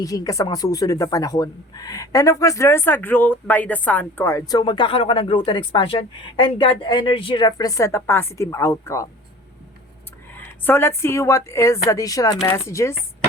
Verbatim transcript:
ka sa mga susunod na panahon. And of course, there's a growth by the Sun card. So, magkakaroon ka ng growth and expansion. And God energy represent a positive outcome. So, let's see what is the additional messages